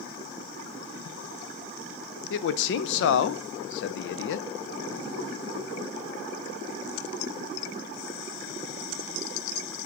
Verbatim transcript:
It would seem so, said the idiot.